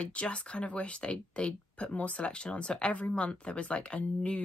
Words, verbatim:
I just kind of wish they they'd put more selection on, so every month there was like a new